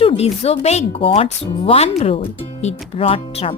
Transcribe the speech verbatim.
to disobey God's one rule, it brought trouble.